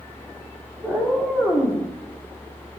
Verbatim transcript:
(no speech)